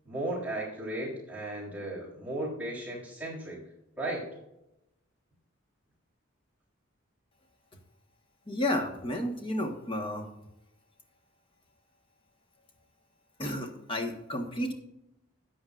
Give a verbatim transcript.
more accurate, and uh, more patient centric, right? Yeah, man, you know, uh, I completely